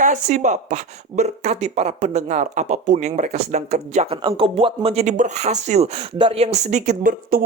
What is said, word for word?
Kasih Bapa, berkati para pendengar apapun yang mereka sedang kerjakan. Engkau buat menjadi berhasil. Dari yang sedikit bertumbuh